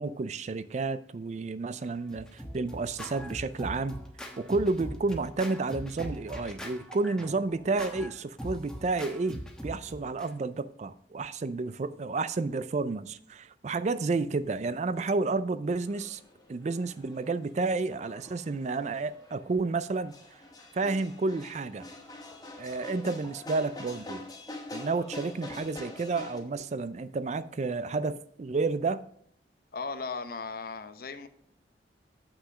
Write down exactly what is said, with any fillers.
للشركات ومثلا للمؤسسات بشكل عام، وكله بيكون معتمد على نظام الاي اي، ويكون النظام بتاعي السوفت وير بتاعي ايه بيحصل على افضل دقة واحسن بيرفور- واحسن بيرفورمانس وحاجات زي كده. يعني انا بحاول اربط بيزنس البيزنس بالمجال بتاعي على اساس ان انا اكون مثلا فاهم كل حاجة. آه، انت بالنسبة لك برضو ناوي تشاركني في حاجة زي كده، او مثلا انت معاك آه، هدف غير ده؟ اه لا انا زي